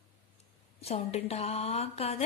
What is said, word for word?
sound ഉണ്ടാക്കാതെ